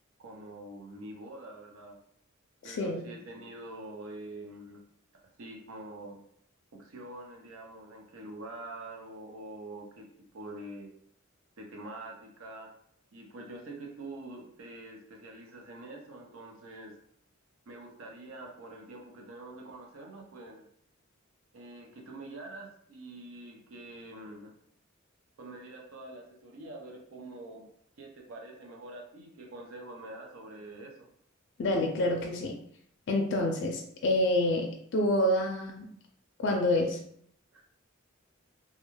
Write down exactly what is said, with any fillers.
como mi boda, ¿verdad? Pero sí Sí, he tenido em, así como opciones, digamos, en qué lugar o, o qué tipo de, de temática. Y pues yo sé que tú te especializas en eso, entonces me gustaría, por el tiempo que tenemos de conocernos, pues eh, que tú me guiaras y que mm, pues me dieras toda la asesoría, a ver cómo, qué te parece mejor a ti, qué consejos me das sobre eso. dale, claro que sí. Entonces, eh, ¿tu boda cuándo es?